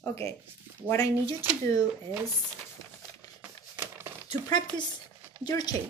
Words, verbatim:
Okay, what I need you to do is to practice your shape.